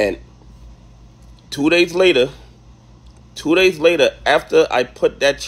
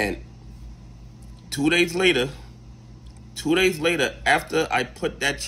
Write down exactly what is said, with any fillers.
And two days later, two days later, after I put that